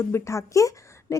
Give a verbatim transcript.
ಬಿಟ್ಟು ಹಾಕಿ